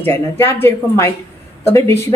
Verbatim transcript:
যায় না, যার যেরকম মাইক। তবে বেশি